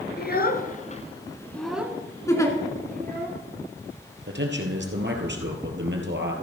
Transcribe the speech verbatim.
Attention is the microscope of the mental eye.